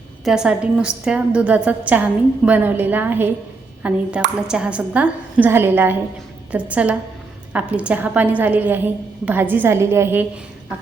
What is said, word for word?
त्यासाठी नुसत्या दुधाचा चहा मी बनवलेला आहे आणि इथं आपला चहासुद्धा झालेला आहे. तर चला, आपली चहा पाणी झालेली आहे, भाजी झालेली आहे.